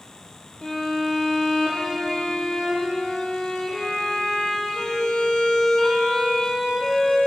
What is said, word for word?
(no speech)